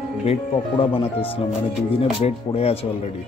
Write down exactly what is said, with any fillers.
Bread pakora বানাতে এসেছিলাম, মানে দুদিনের ব্রেড পড়ে আছে অলরেডি।